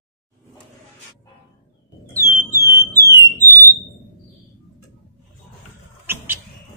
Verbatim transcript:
(no speech)